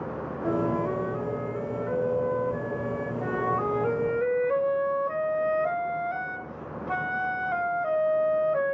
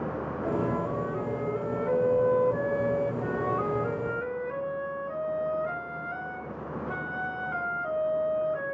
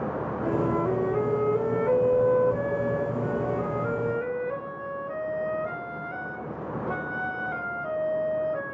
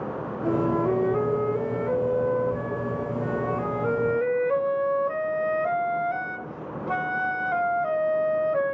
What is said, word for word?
(no speech)